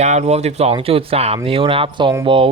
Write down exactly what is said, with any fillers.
ยาวรวม สิบสองจุดสาม นิ้วนะครับทรงโบ